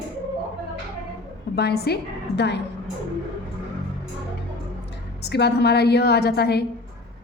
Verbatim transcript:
बाएं से दाएं। उसके बाद हमारा यह आ जाता है